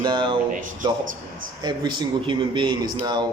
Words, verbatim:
Now, the, every single human being is now